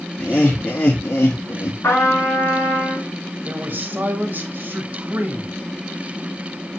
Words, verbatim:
There was silence supreme.